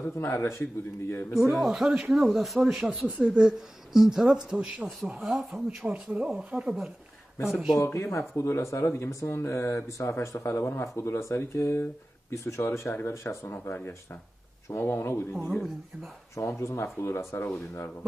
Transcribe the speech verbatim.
تون الرشید بودیم دیگه. مثل دوره آخرش که نبود، از سال شصت و سه به این طرف تا شصت و هفت همون چهار سال آخر رو بره. مثل باقی مفقود الاثر دیگه، مثل اون بیست و هفت تا خلبان مفقود الاثری که بیست و چهار شهریور شصت و نه برگشتن. شما با اونا بودین دیگه. اونا بودیم دیگه. شما هم جزو مفقود الاثر بودین در واقع.